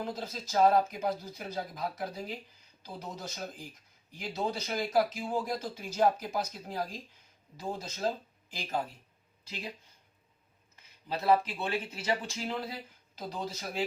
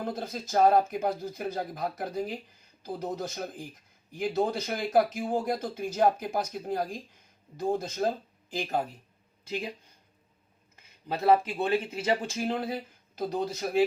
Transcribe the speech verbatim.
दोनों तरफ से चार आपके पास दूसरी तरफ जाके भाग कर देंगे तो दो दशमलव एक, ये दो दशमलव एक का क्यूब हो गया तो त्रिज्या आपके पास कितनी आ गई, दो दशमलव एक आ गई। ठीक है, मतलब आपकी गोले की त्रिज्या पूछी इन्होंने तो दो दशमलव एक